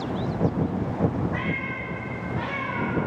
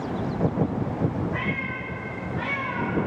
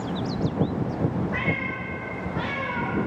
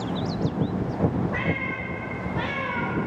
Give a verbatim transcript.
(no speech)